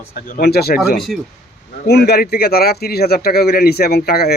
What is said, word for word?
পঞ্চাশ ষাট জন। কোন গাড়ি থেকে তারা তিরিশ হাজার টাকা করে নিছে এবং টাকা